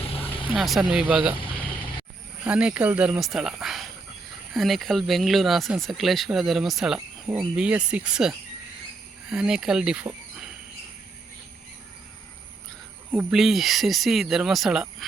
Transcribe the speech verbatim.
ಹಾಸನ ವಿಭಾಗ. Anekal Dharmasthala, Anekal Bengaluru Hassan Sakaleshwara Dharmasthala. O B S six Anekal depot. Hubli Sirsi Dharmasthala.